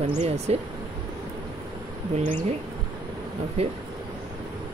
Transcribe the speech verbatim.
पहले ऐसे बुन लेंगे और फिर